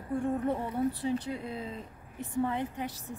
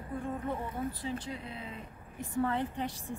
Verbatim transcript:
Qürurlu olun, çünki e, İsmail tək siz